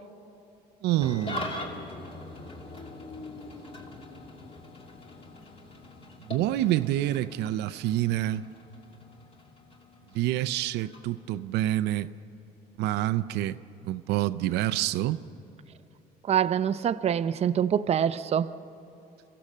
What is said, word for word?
Ừm. Vuoi vedere che alla fine riesce tutto bene, ma anche un po' diverso? Guarda, non saprei, mi sento un po' perso.